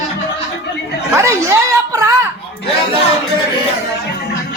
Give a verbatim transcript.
అరే ఏ అప్పరా